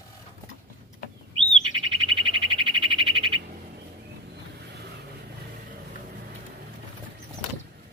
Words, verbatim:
(no speech)